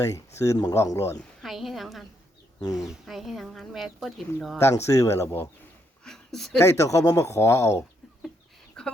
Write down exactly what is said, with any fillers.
เฮ้ยซื่นหม่องร่องร้อนให้ให้ทางหันอืมให้ให้ทางหันแม่บ่ถิ่มดอกตั้งชื่อไว้แล้วบ่ให้แต่เขาบ่มาขอเอา